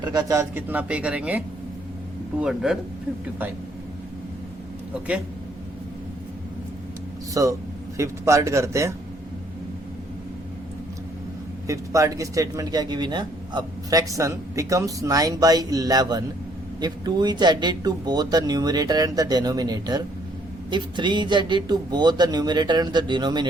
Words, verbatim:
का चार्ज कितना पे करेंगे, two hundred fifty five. Okay, so fifth part करते हैं। फिफ्थ पार्ट की स्टेटमेंट क्या गिवन है, a fraction becomes nine by eleven if two is added to both the numerator and the denominator, if three is added to both the numerator and the denominator